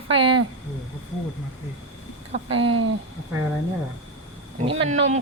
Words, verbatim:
กาแฟโอ้ก็พูดมาสิกาแฟกาแฟอะไรเนี่ยเหรออันนี้มันนม